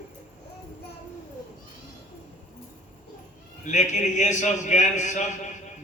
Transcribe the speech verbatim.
लेकिन ये सब ज्ञान सब